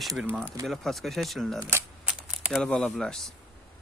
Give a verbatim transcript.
bir manatdır. Belə paçka şəklindədir. Gəlib ala bilərsən.